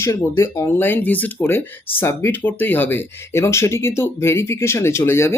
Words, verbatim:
এর মধ্যে online visit করে সাবমিট করতেই হবে এবং সেটি কিন্তু ভেরিফিকেশনে চলে যাবে।